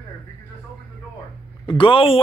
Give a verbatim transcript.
You can just open the door. Go away.